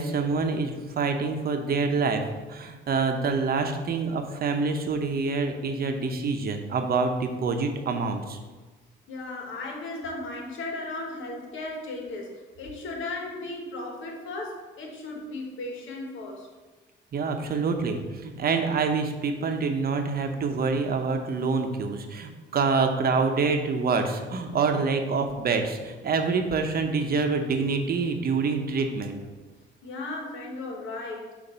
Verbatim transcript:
someone is fighting for their life, uh, the last thing a family should hear is a decision about deposit amounts. Yeah, I wish the mindset around healthcare changes. It shouldn't be profit first, it should be patient first. Yeah, absolutely. And I wish people did not have to worry about loan queues, ca- crowded wards, or lack of beds. Every person deserves dignity during treatment. Yeah, friend, you're right.